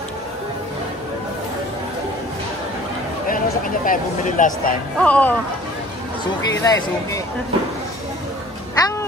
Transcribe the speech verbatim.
Eh, ano sa kanya tayo bumili last time? Oo. Suki na eh, suki. Ang